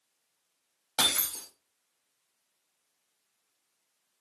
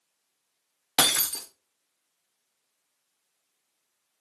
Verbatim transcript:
(no speech)